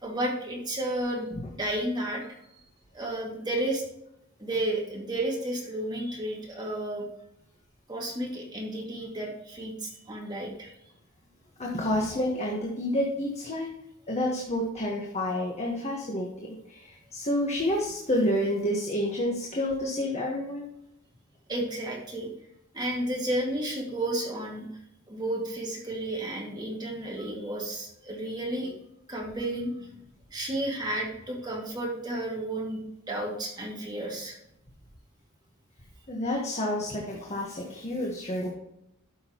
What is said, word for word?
uh, but it's a dying art. Uh, there is there, there is this looming threat, a cosmic entity that feeds on light. A cosmic entity that eats light? That's both terrifying and fascinating. So she has to learn this ancient skill to save everyone? Exactly. And the journey she goes on, both physically and internally, was really compelling. She had to comfort her own doubts and fears. That sounds like a classic hero's journey.